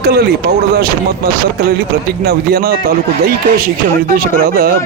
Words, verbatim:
ಸರ್ಕಲಲ್ಲಿ ಪಾವಗಡದ ಶ್ರೀಮಹಾತ್ಮ ಸರ್ಕಲಲ್ಲಿ ಪ್ರತಿಜ್ಞಾ ವಿಧಿಯನ್ನು ತಾಲೂಕು ದೈಹಿಕ ಶಿಕ್ಷಣ ನಿರ್ದೇಶಕರಾದ